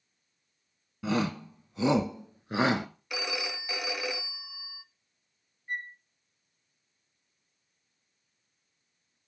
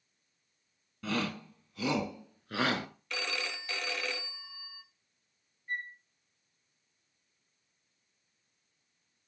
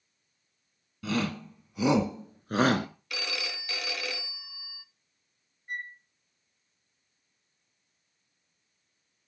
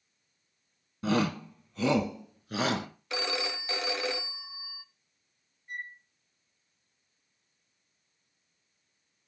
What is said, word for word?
(no speech)